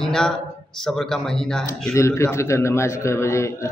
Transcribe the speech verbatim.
महीना सब्र का महीना है। ईद उल फित्र का नमाज कै बजे